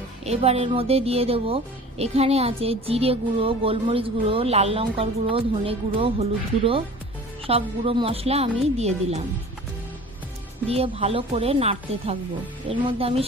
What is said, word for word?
এবার এর মধ্যে দিয়ে দেব, এখানে আছে জিরে গুঁড়ো, গোলমরিচ গুঁড়ো, লাল লঙ্কার গুঁড়ো, ধনে গুঁড়ো, হলুদ গুঁড়ো, সব গুঁড়ো মশলা আমি দিয়ে দিলাম। দিয়ে ভালো করে নাড়তে থাকবো। এর মধ্যে আমি